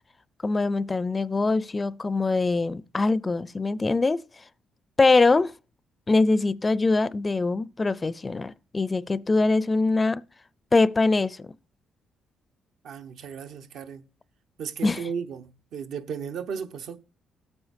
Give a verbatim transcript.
como de montar un negocio, como de algo, ¿sí me entiendes? Pero necesito ayuda de un profesional y sé que tú eres una pepa en eso. Ay, muchas gracias, Karen. Pues, ¿qué te digo? Pues dependiendo del presupuesto